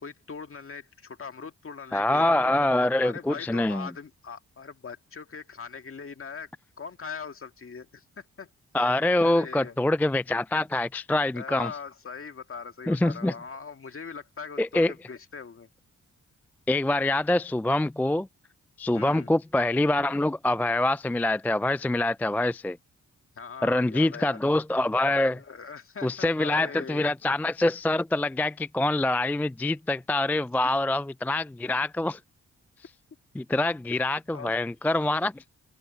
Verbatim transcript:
कोई तोड़ न ले, छोटा अमरूद तोड़ न ले। हाँ हाँ, अरे अरे भाई कुछ तो नहीं। आदमी आ- अरे बच्चों के खाने के लिए ही ना है, कौन खाया वो सब चीजें। अरे वो क- अरे तोड़ के बेचाता था, एक्स्ट्रा इनकम। हाँ, सही बता रहे, सही बता रहे हो। हाँ, मुझे भी लगता है कि वो ए, तोड़ के ए, बेचते होंगे। एक बार याद है शुभम को, शुभम हम्म। को पहली बार हम लोग अभयवा से मिलाए थे, अभय से मिलाए थे, अभय से। हाँ हाँ, याद रंजीत है, का याद दोस्त अभय, है। उससे मिलाए थे तो फिर अरे अचानक से शर्त लग गया कि कौन लड़ाई में जीत सकता है। अरे वाह, और अब इतना गिरा के, इतना गिरा के भयंकर मारा।